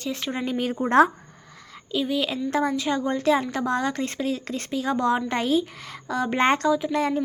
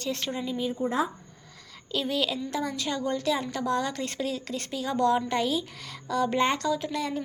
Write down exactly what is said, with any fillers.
చేసి చూడండి మీరు కూడా. ఇవి ఎంత మంచిగా గోలితే అంత బాగా క్రిస్పీ క్రిస్పీగా బాగుంటాయి. బ్లాక్ అవుతున్నాయని